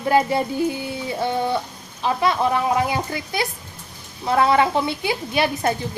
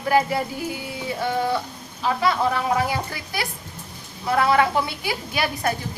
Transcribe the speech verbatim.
berada di uh, apa orang-orang yang kritis, orang-orang pemikir, dia bisa juga.